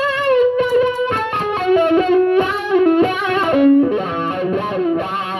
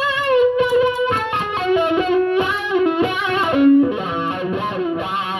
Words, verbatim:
(no speech)